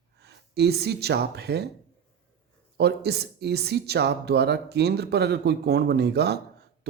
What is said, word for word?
AC चाप है और इस एसी चाप द्वारा केंद्र पर अगर कोई कोण बनेगा